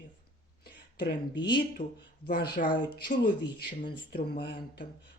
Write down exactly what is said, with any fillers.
Трембіту вважають чоловічим інструментом,